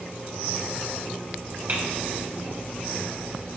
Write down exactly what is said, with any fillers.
(no speech)